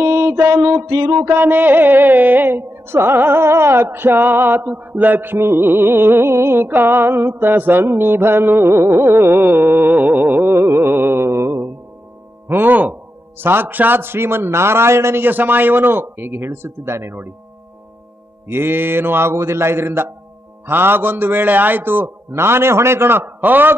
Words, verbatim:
నీతను తిరుకనే సాక్షాతు లక్ష్మీకాంత సన్నిభను. ಹ್ಞೂ, ಸಾಕ್ಷಾತ್ ಶ್ರೀಮನ್ ನಾರಾಯಣನಿಗೆ ಸಮ ಇವನು. ಹೇಗೆ ಹೇಳಿಸುತ್ತಿದ್ದಾನೆ ನೋಡಿ. ಏನೂ ಆಗುವುದಿಲ್ಲ ಇದರಿಂದ. ಹಾಗೊಂದು ವೇಳೆ ಆಯ್ತು, ನಾನೇ ಹೊಣೆ ಕಣ. ಹೋಗ